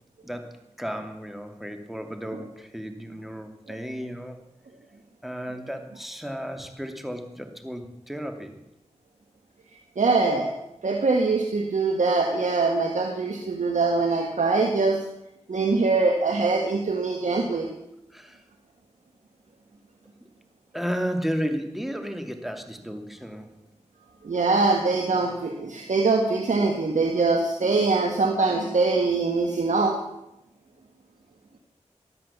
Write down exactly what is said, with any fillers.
That calm, you know, grateful of don't fade in your day, you know, and that's uh, spiritual tool therapy. Yeah, Pepper used to do that. Yeah, my doctor used to do that when I cried. Just lean her head into me gently. Uh, they really, they really get us these dogs, you know. Yeah, they don't fi- they don't fix anything. They just stay, and sometimes stay is enough.